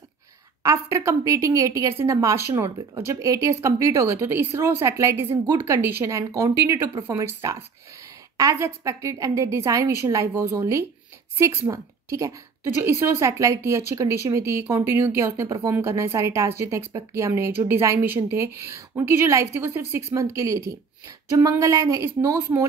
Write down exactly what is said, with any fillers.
After completing eight years in the Martian orbit, और जब eight years complete हो गए तो ISRO satellite is in good condition and continue to perform it's task as expected and the design mission life was only six month. ठीक है, तो जो ISRO satellite थी अच्छी कंडीशन में थी, कंटिन्यू किया उसने परफॉर्म करना है सारे टास्क जितने एक्सपेक्ट किया हमने। जो डिजाइन मिशन थे उनकी जो लाइफ थी वो सिर्फ सिक्स मंथ के लिए थी। जो मंगलयान है इज नो स्मॉल